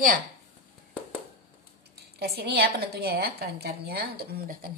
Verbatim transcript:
Ya, dari sini ya penentunya ya, kelancarnya untuk memudahkan